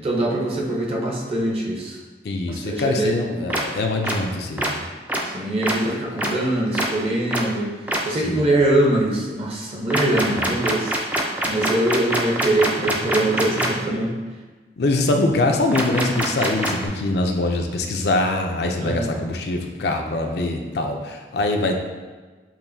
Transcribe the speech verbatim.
Então dá para você aproveitar bastante isso. Isso, é, cara, isso é, é um adianto, assim. Sim, e evita ficar comprando, escolhendo. Eu sei que mulher ama isso. Nossa, mulher ama, meu Deus. Mas eu não ia querer que também. Não, você sabe o gasta muito, né? Você tem que sair, você tem que ir nas lojas pesquisar, aí você vai gastar combustível, carro, pra ver e tal. Aí vai